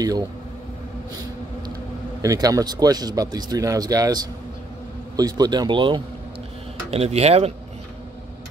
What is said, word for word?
Any comments or questions about these three knives, guys, please put down below. And if you haven't,